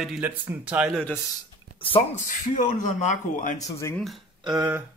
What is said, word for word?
die letzten Teile des Songs für unseren Marco einzusingen. Äh,